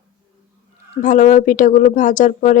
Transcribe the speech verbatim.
ভালোভাবে পিঠাগুলো ভাজার পরে